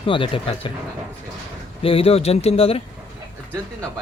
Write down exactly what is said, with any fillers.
ಅದೇ ಟೈಪ್ ಹಾಕ್ತಾರೆ. ಇದು ಜಂತಿಂದಾದರೆ ಜಂತಿನ